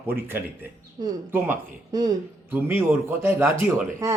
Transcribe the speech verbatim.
পরীক্ষা নিতে তোমাকে, তুমি ওর কথায় রাজি হলে।